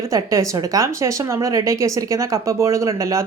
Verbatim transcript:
ഒരു തട്ട് വെച്ച് കൊടുക്കാം. ശേഷം നമ്മൾ റെഡിയാക്കി വെച്ചിരിക്കുന്ന കപ്പ ബോളുകളുണ്ടല്ലോ